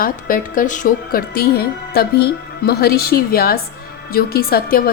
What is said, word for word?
साथ बैठकर शोक करती हैं। तभी महर्षि व्यास, जो कि सत्यवती